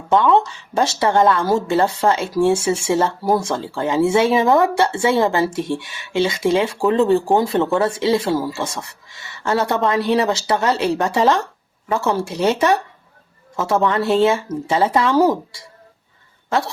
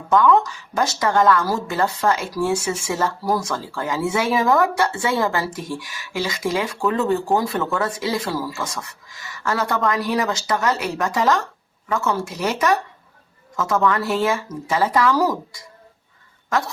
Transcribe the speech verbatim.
أربعة بشتغل عمود بلفة اتنين سلسلة منزلقة، يعني زي ما ببدأ زي ما بنتهي، الاختلاف كله بيكون في الغرز اللي في المنتصف. أنا طبعا هنا بشتغل البتلة رقم تلاتة، فطبعا هي من تلاتة عمود.